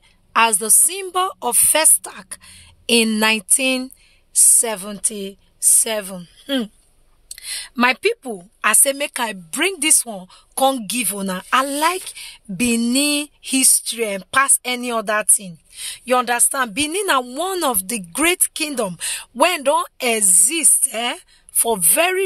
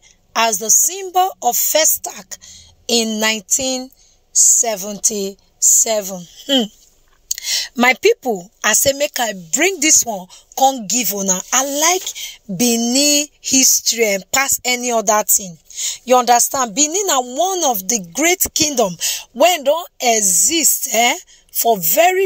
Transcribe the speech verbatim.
as the symbol of Festac in nineteen seventy-seven. Hmm. My people, I say make I bring this one, come give una. I like Benin history and pass any other thing. You understand? Benin are one of the great kingdom when don't exist eh, for very